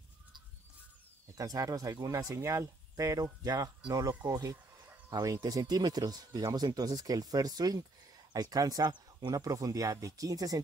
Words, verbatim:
alcanzarnos alguna señal, pero ya no lo coge a veinte centímetros. Digamos entonces que el first swing alcanza una profundidad de quince